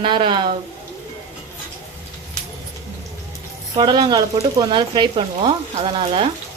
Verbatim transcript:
நேரம் புடலங்காய் போட்டு கொஞ்ச நேரம் ஃப்ரை பண்ணுவோம். அதனால்